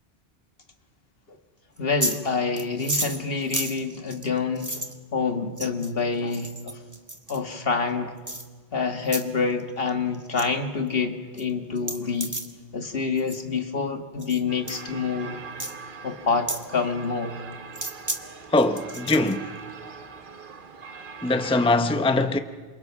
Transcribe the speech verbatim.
Well, I recently reread Down Home uh, by of Frank uh, Herbert. I'm trying to get into the uh, series before the next move or part come out. Oh, Dune. That's a massive undertaking.